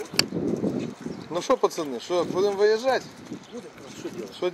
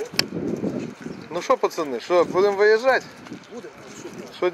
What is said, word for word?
Ну что, пацаны, что, будем выезжать? Будем, что делать?